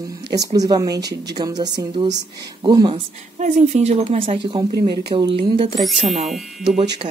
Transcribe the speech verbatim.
exclusivamente, digamos assim, dos gourmands. Mas enfim, já vou começar aqui com o primeiro, que é o Linda Tradicional, do Boticário.